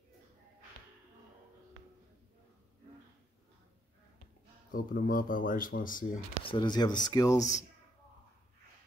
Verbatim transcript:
Open them up. I just want to see. So does he have the skills